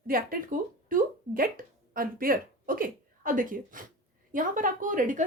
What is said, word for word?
Reactant को to get unpair. Okay, अब देखिए यहाँ पर आपको रेडिकल